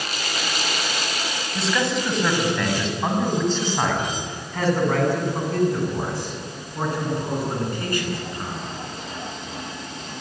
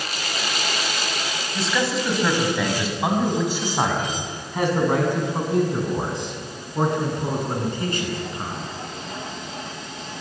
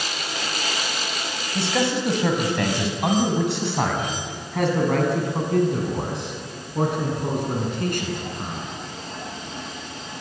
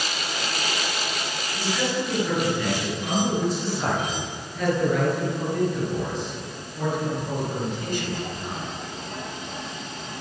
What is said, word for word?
Discusses the circumstances under which society has the right to forbid divorce or to impose limitations upon it.